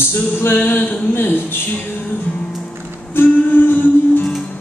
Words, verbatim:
So glad I met you. Ooh.